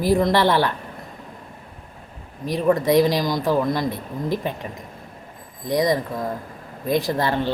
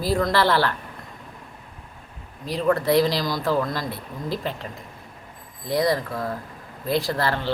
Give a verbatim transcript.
మీరు ఉండాలి అలా. మీరు కూడా దైవ నియమంతో ఉండండి, ఉండి పెట్టండి. లేదనుకో వేషధారణ